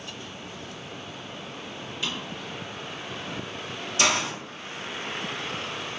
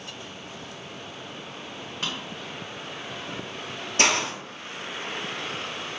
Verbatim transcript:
(no speech)